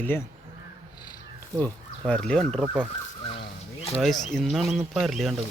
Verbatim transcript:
ഇല്ല. ഓ പരല് കണ്ടോപ്പാ ഗായ്സ്, ഇന്നാണൊന്ന് പരല് കണ്ടത്.